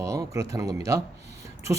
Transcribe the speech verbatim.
어, 그렇다는 겁니다.